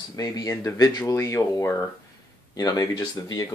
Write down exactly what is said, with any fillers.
maybe individually, or, you know, maybe just the vehicle